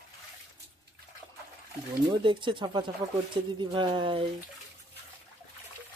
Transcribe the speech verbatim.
বনুও দেখছে ছাপা ছাপা করছে দিদি ভাই।